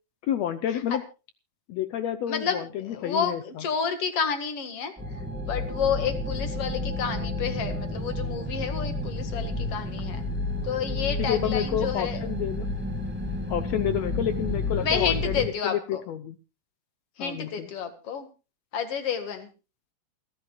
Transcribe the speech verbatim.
क्यों wanted a, मतलब देखा जाए तो मतलब वांटेड भी सही वो है इसका। चोर की कहानी नहीं है, बट वो एक पुलिस वाले की कहानी पे है। मतलब वो जो मूवी है वो एक पुलिस वाले की कहानी है। तो ये ठीक है ऊपर मेरे टैगलाइन को जो है, ऑप्शन दे दो, ऑप्शन दे दो मेरे को, लेकिन मेरे को लगता मैं है हिंट वांटेड देती हूँ इसके लिए आपको, फिट होगी। हाँ हिंट बिल्कुल। देती हूँ आपको। अजय देवगन।